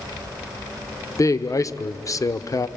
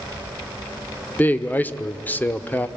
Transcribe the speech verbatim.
Big icebergs sail past.